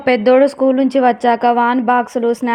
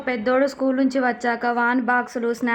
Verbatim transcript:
పెద్దోడు స్కూల్ నుంచి వచ్చాక వాన్ బాక్సులు, స్నాక్స్